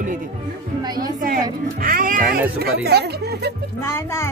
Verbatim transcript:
नाही नाही सुपारी नाही नाही